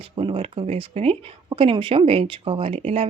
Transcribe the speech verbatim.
Spoon వరకు వేసుకొని ఒక నిమిషం వేయించుకోవాలి. ఇలా